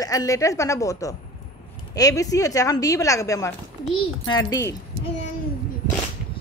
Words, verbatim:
letter বানাবো তো A B C হচ্ছে এখন ডি লাগবে আমার ডি হ্যাঁ ডি